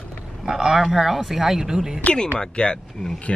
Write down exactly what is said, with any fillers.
My arm hurt. I don't see how you do this. Give me my goddamn camera.